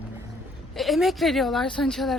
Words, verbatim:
emek veriyorlar sonuç olarak.